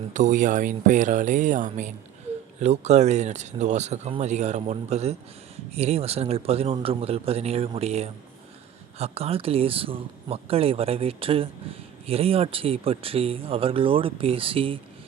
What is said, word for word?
தூயாவின் பெயராலே ஆமேன். லூக்கா எழுதிய நற்செய்தி வாசகம் அதிகாரம் ஒன்பது, இறை வசனங்கள் பதினொன்று முதல் பதினேழு முடிய. அக்காலத்தில் இயேசு மக்களை வரவேற்று இறையாட்சியை பற்றி அவர்களோடு பேசி